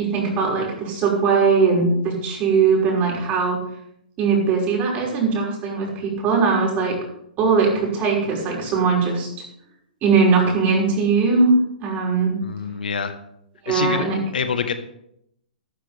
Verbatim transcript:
You think about, like, the subway and the tube and, like, how, you know, busy that is and jostling with people, and I was like, all it could take is, like, someone just, you know, knocking into you, um, Mm, yeah. Is he yeah, gonna and it able to get